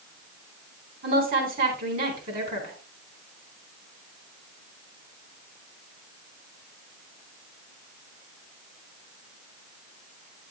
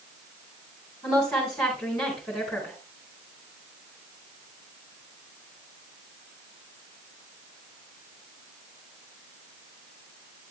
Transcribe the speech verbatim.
a most satisfactory night for their purpose.